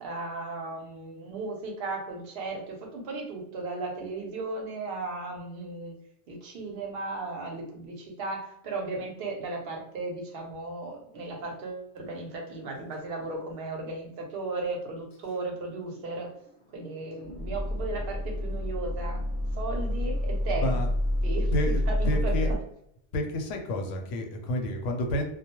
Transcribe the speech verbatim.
ehm, musica, concerti, ho fatto un po' di tutto, dalla televisione al cinema, alle pubblicità, però ovviamente dalla parte, diciamo, nella parte organizzativa, di base lavoro come organizzatore, produttore, producer, quindi mi occupo della parte più noiosa, soldi e Ma tempi. per- perché, perché sai cosa? Che, come dire, quando pensi